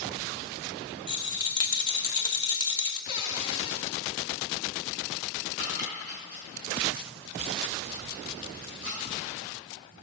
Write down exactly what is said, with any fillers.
(no speech)